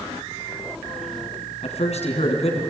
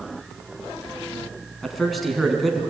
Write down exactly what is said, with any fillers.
At first he heard a good